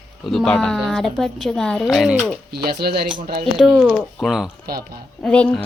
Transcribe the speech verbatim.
ఆడపడుచు గారు ఇటు